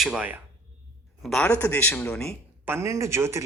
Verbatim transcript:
శివాయ. భారతదేశంలోని పన్నెండు జ్యోతిర్లింగాలు